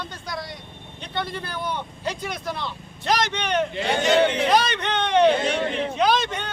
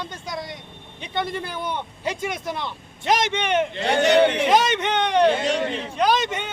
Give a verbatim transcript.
పంపిస్తారని ఇక్కడి నుంచి మేము హెచ్చరిస్తున్నాం. జై భీమ్, జై భీమ్, జై భీమ్.